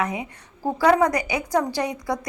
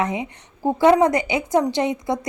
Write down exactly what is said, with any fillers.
आहे। कुकरमध्ये एक चमचा इतकं